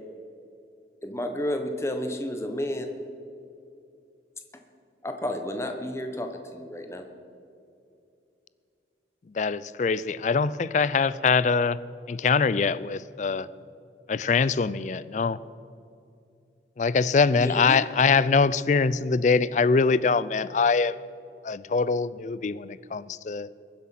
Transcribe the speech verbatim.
if my girl would tell me she was a man, I probably would not be here talking to you right now. That is crazy. I don't think I have had a encounter yet with uh, a trans woman yet. No. Like I said, man, I, I have no experience in the dating. I really don't, man. I am a total newbie when it comes to